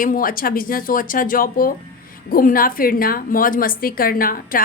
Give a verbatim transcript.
हो, अच्छा बिजनेस हो, अच्छा जॉब हो, घूमना फिरना, मौज मस्ती करना,